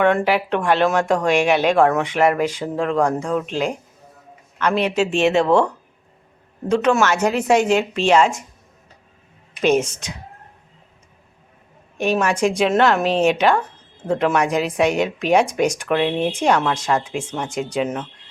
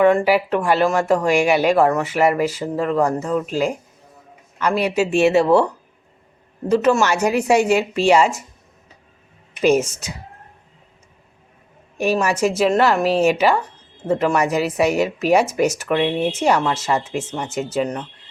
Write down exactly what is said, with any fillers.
ফোড়নটা একটু ভালো মতো হয়ে গেলে, গরম মশলার বেশ সুন্দর গন্ধ উঠলে আমি এতে দিয়ে দেব দুটো মাঝারি সাইজের পেঁয়াজ পেস্ট। এই মাছের জন্য আমি এটা দুটো মাঝারি সাইজের পেঁয়াজ পেস্ট করে নিয়েছি আমার সাত পিস মাছের জন্য।